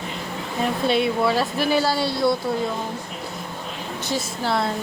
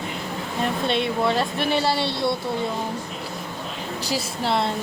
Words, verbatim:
yung flavor. Tapos doon nila niluto yung cheese na